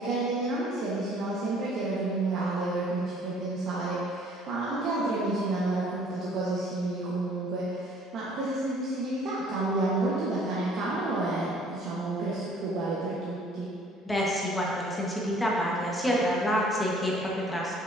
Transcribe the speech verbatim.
All'inizio mi sembrava sempre che ero rimunerata per come ci fai pensare, ma anche altri amici mi hanno raccontato cose simili comunque. Ma questa sensibilità cambia molto da cane a cane o è, diciamo, pressoché uguale per tutti? Beh sì, guarda, la sensibilità varia sia tra razze che proprio tra